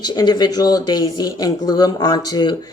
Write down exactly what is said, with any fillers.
each individual daisy and glue them onto